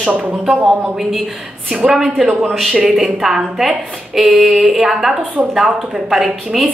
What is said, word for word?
shop punto com, quindi sicuramente lo conoscerete in tante, e è andato sold out per parecchi mesi.